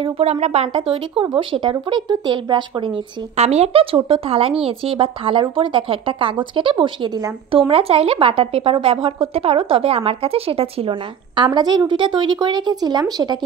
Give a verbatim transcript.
এর উপর আমরা বানটা তৈরি করব সেটার উপরে একটু তেল ব্রাশ করে নিচ্ছি। আমি একটা ছোট থালা নিয়েছি, এবার থালার উপরে দেখো একটা কাগজ কেটে বসিয়ে দিলাম। তোমরা চাইলে বাটার পেপারও ব্যবহার করতে পারো, তবে আমার কাছে সেটা ছিল না। আমরা যে রুটিটা তৈরি করে রেখেছিলাম সেটা